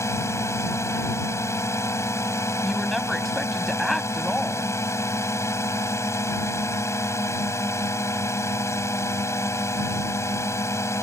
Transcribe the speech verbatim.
You were never expected to act at all.